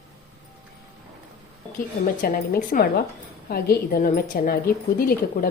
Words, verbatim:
ಹಾಕಿ ಒಮ್ಮೆ ಚೆನ್ನಾಗಿ ಮಿಕ್ಸ್ ಮಾಡುವ. ಹಾಗೆ ಇದನ್ನೊಮ್ಮೆ ಚೆನ್ನಾಗಿ ಕುದಿಲಿಕ್ಕೆ ಕೂಡ